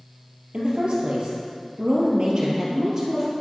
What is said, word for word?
In the first place, the Roman matron had much more